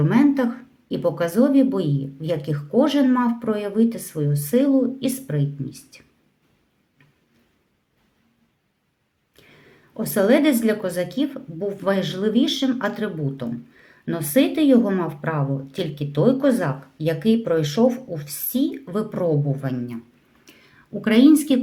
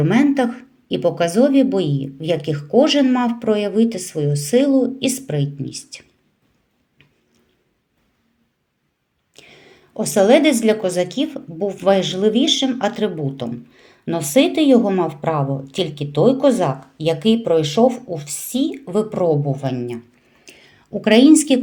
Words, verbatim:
інструментах і показові бої, в яких кожен мав проявити свою силу і спритність. Оселедець для козаків був важливішим атрибутом. Носити його мав право тільки той козак, який пройшов у всі випробування. Українські